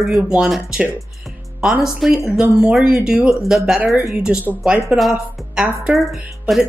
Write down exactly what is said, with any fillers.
you want to. Honestly, the more you do, the better. You just wipe it off after, but it